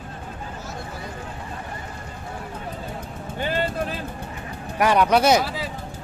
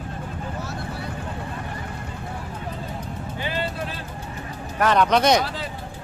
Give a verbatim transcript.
কার আপনাদের?